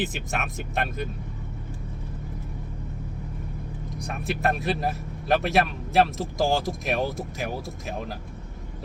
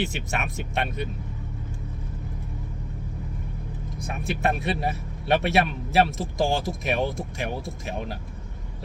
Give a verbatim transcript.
ยี่สิบ สามสิบตันขึ้นสามสิบตันขึ้นนะแล้วไปย่ำย่ำทุกตอทุกแถวทุกแถวทุกแถวนะ